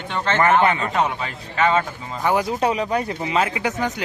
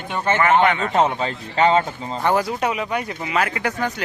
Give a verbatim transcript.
काय आवाज उठावला पाहिजे, काय वाटत तुम्हाला? आवाज उठवला पाहिजे पण मार्केटच नसले